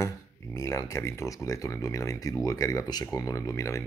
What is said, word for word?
il Milan che ha vinto lo scudetto nel duemilaventidue, che è arrivato secondo nel duemilaventidue.